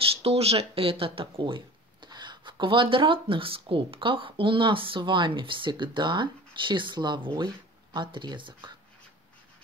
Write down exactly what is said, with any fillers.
Что же это такое? В квадратных скобках у нас с вами всегда числовой отрезок.